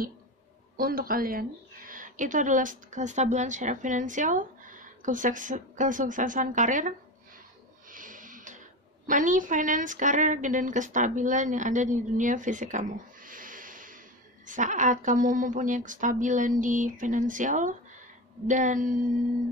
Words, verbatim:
untuk kalian itu adalah kestabilan secara finansial, kesuksesan karir, money, finance, karir, dan kestabilan yang ada di dunia fisik kamu. Saat kamu mempunyai kestabilan di finansial dan